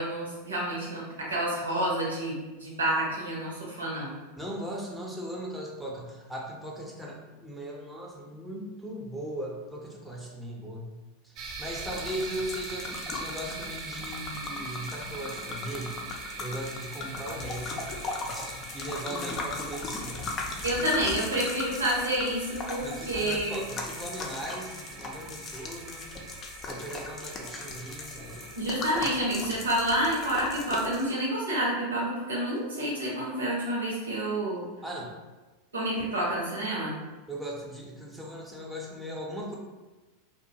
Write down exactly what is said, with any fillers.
Eu não s realmente não aquelas rosa de de barraquinha, não sou fã não. Não gosto? Nossa, eu amo aquelas pipoca. A pipoca de caramelo, nossa, muito boa. Pipoca de chocolate também é boa. Mas talvez eu seja outro tipo, eu gosto também de... Sabe o que eu gosto de fazer? Eu gosto de comprar o Mac e levar o Mac pra comer no cinema. Eu também, eu prefiro fazer isso porque você come mais, é mais gostoso, você pega uma batatinha. Justamente, amigo, você fala, ai, qual é a pipoca? Eu não tinha nem considerado pipoca, porque eu não sei dizer quando foi a última vez que eu Ah, não. comi pipoca no cinema. Eu gosto de... Se eu vou no cinema, eu gosto de comer alguma coisa